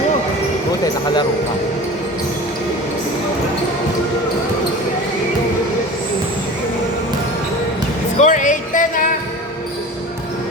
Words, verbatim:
Buti, nakalaro ka. Score eight ten ha!